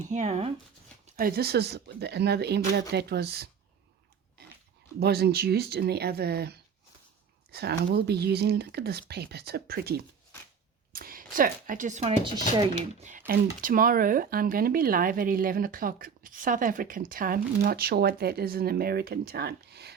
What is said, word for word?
Here, oh, this is another envelope that was wasn't used in the other, so I will be using, look at this paper, it's so pretty. So I just wanted to show you, and tomorrow I'm going to be live at eleven o'clock South African time. I'm not sure what that is in American time.